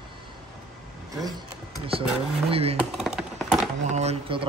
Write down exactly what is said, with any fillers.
Okay. Y se ve muy bien. Vamos a ver qué otra